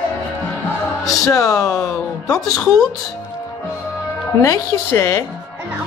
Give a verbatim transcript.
Zo, dat is goed. Netjes hè.